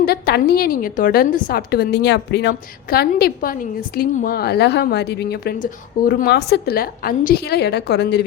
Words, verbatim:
இந்த தண்ணியை நீங்கள் தொடர்ந்து சாப்பிட்டு வந்தீங்க அப்படின்னா கண்டிப்பாக நீங்கள் ஸ்லிம்மாக அழகாக மாறிடுவீங்க ஃப்ரெண்ட்ஸ். ஒரு மாதத்தில் அஞ்சு கிலோ எடை குறைஞ்சிருவீங்க.